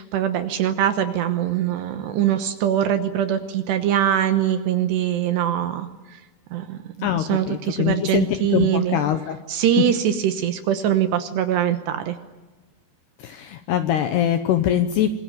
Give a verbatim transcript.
Poi vabbè vicino a casa abbiamo un uno store di prodotti italiani, quindi no, uhm, Ah, ho sono tutti capito, quindi super ti senti anche un po' a gentili. casa. Sì, sì, sì, sì, su questo non mi posso proprio lamentare. Vabbè, è comprensi